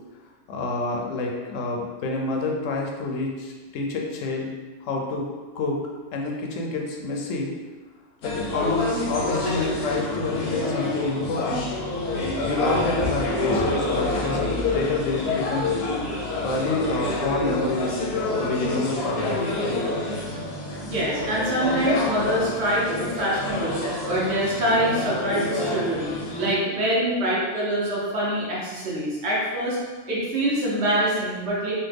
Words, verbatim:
Uh, like uh, when a mother tries to reach, teach a child how to cook and the kitchen gets messy, like how, how the child tries to create something fun. You laugh at her patience, but later they becomes early uh, fond memories uh, beginning to forget. Yes, and sometimes mothers try to be fashionable, but their style surprises children, like wearing bright colors or funny accessories. At first, it feels embarrassing, but later,